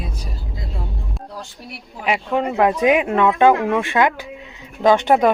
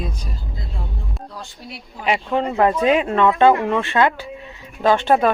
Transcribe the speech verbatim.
এখন বাজে নটা উনষাট, দশটা দশ